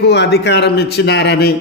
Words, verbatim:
అధికారం ఇచ్చినారని